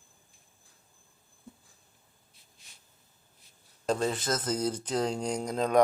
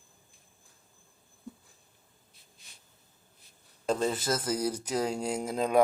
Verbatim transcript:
അപേക്ഷ സ്വീകരിച്ചു കഴിഞ്ഞ് ഇങ്ങനെയുള്ള